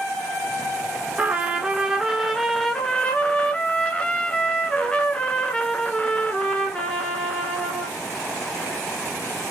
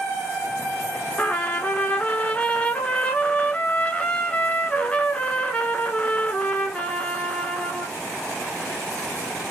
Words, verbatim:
(no speech)